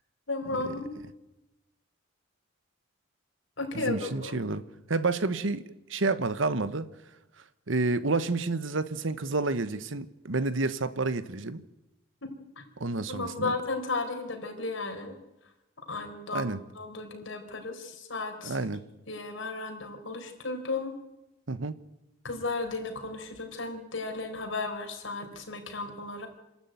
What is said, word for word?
Tamam. Okey o Bizim için şey zaman. olur. He, başka bir şey şey yapmadık, kalmadı. Ee, ulaşım işini de zaten sen kızlarla geleceksin. Ben de diğer sapları getireceğim. Ondan Tamam, sonrasında zaten tarihi de belli yani. Aynı doğum günü aynen. olduğu günde yaparız. Saat Aynen. diye ben randevu oluşturdum. Hı hı. Kızlarla da yine konuşurum. Sen diğerlerine haber ver saat, mekan olarak.